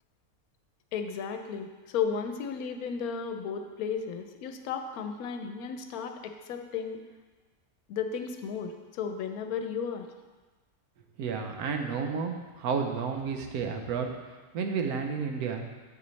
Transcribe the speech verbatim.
Exactly. So once you live in the both places, you stop complaining and start accepting the things more. So whenever you are. Yeah, and no more how long we stay abroad when we land in India.